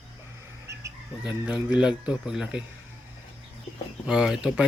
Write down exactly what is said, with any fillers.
Magandang dilag to paglaki. Ah, ito pa